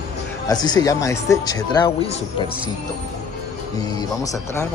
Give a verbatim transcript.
Así se llama este Chedraui Supercito. Y vamos a entrar.